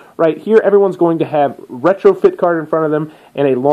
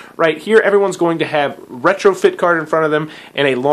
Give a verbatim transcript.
Right here, everyone's going to have retrofit card in front of them and a long